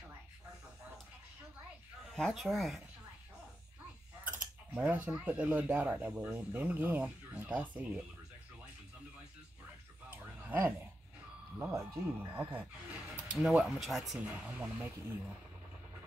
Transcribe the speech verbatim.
I tried. Maybe I shouldn't put that little dot out there, but then again, like I said, honey, Lord, gee, okay. You know what? I'm gonna try ten. I want to make it even.